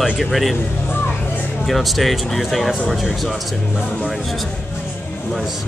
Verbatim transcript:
Like, get ready and get on stage and do your thing, and afterwards you're exhausted, and my mind is just, my mind is